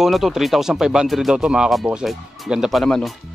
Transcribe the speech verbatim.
Ano to, three thousand five hundred daw to mga kabosay. Ganda pa naman, no.